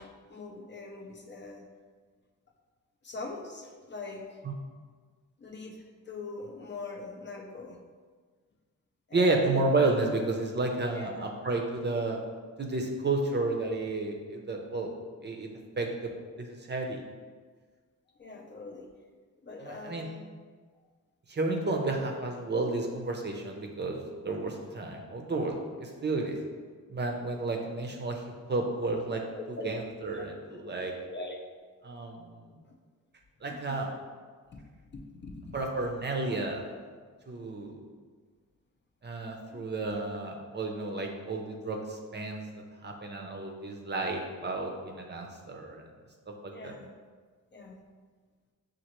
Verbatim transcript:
mo- uh, movies, uh, songs like lead to more narco Yeah, yeah, to more uh, wildness because it's like a, a yeah. prey to the to this culture that it, that well it, it affects the, the society. Yeah, totally. But Yeah, I mean, um, here in Colombia have as well this conversation because there was a time, or there was, it still is, man, when like national hip hop was like too gangster and too like um like a paraphernalia to uh through the well you know like all the drug spends that happen and all this life about being a gangster and stuff like that. yeah, yeah.